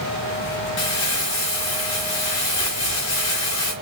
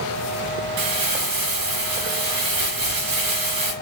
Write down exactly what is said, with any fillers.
(no speech)